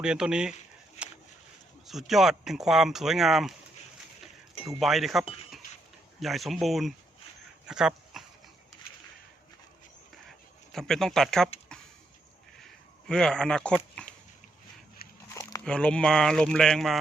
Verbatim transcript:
ทุเรียนต้นนี้สุดยอดแห่งความสวยงามดูใบเลยครับใหญ่สมบูรณ์นะครับจำเป็นต้องตัดครับเพื่ออนาคตเผื่อลมมาลมแรงมา